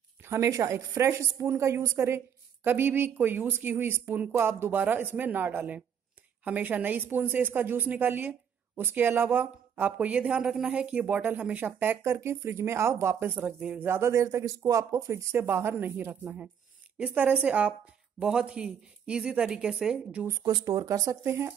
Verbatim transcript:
हमेशा एक fresh spoon का यूज करें। कभी भी कोई यूज की हुई स्पून को आप दोबारा इसमें ना डालें। हमेशा नई स्पून से इसका जूस निकालिए। उसके अलावा आपको ये ध्यान रखना है कि ये बॉटल हमेशा पैक करके फ्रिज में आप वापस रख दें। ज्यादा देर तक इसको आपको फ्रिज से बाहर नहीं रखना है। इस तरह से आप बहुत ही इजी तरीके से जूस को स्टोर कर सकते हैं।